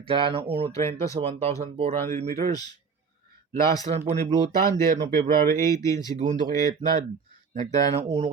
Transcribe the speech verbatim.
Tala ng one thirty sa one thousand four hundred meters. Last run po ni Blue Thunder noong February eighteen, segundo kay Etnad. Nagtala ng one